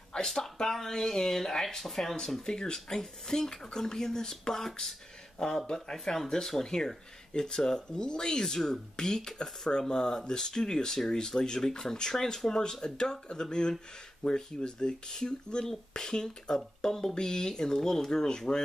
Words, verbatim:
I stopped by and I actually found some figures I think are going to be in this box. Uh, but I found this one here. It's a Laserbeak from uh, the Studio Series. Laserbeak from Transformers Dark of the Moon, where he was the cute little pink uh, Bumblebee in the little girl's room.